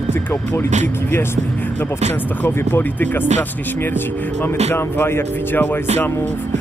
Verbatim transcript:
Polityka o polityki, wierz mi, no bo w Częstochowie polityka strasznie śmierci. Mamy tramwaj, jak widziałaś, zamów.